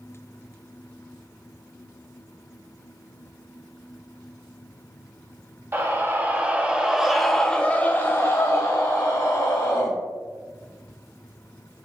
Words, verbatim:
(no speech)